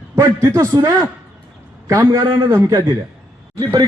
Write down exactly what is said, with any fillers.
पण तिथं सुद्धा कामगारांना धमक्या दिल्या.